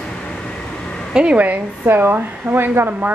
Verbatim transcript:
Anyway, so I went and got a mark.